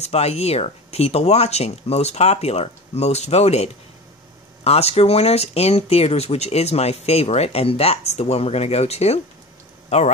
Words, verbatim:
by year, people watching, most popular, most voted, Oscar winners in theaters, which is my favorite, and that's the one we're going to go to.